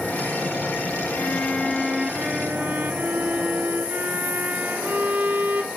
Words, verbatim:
(no speech)